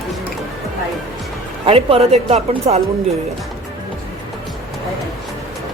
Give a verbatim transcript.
आणि परत एकदा आपण चालवून घेऊया.